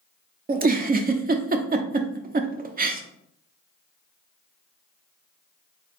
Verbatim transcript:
(no speech)